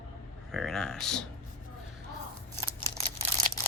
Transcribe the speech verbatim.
Very nice.